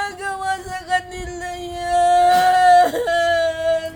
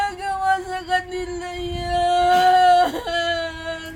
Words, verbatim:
Nagawa sa kanila yan.